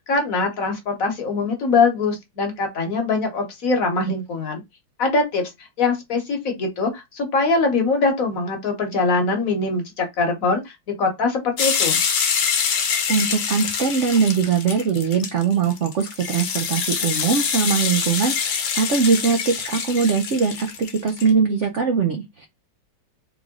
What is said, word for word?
Karena transportasi umum itu bagus dan katanya banyak opsi ramah lingkungan. Ada tips yang spesifik gitu supaya lebih mudah tuh mengatur perjalanan minim jejak karbon di kota seperti itu. Untuk Amsterdam dan juga Berlin, kamu mau fokus ke transportasi umum sama lingkungan atau juga tips akomodasi dan aktivitas minim jejak karbon nih?